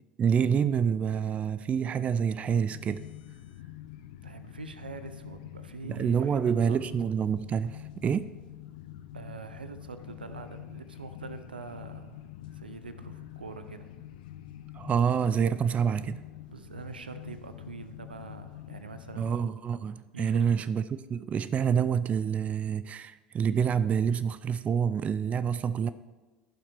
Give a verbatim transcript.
ليه ليه ما بيبقى في حاجة زي الحارس كده؟ يعني مفيش حارس وبيبقى لا، اللي في هو حتة بيبقى لبسه صد. مختلف. ايه؟ آه حتة صد ده الأعلى اللبس المختلف ده، زي ليبرو في الكورة كده. اه، زي رقم سبعة كده. بس ده مش شرط يبقى طويل، ده بقى يعني مثلا. اه اه، يعني انا مش بشوف اشمعنى دوت ال- اللي بيلعب بلبس مختلف، وهو اللعبة اصلا كلها